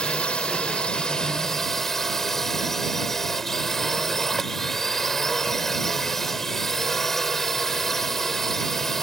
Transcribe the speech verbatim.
(no speech)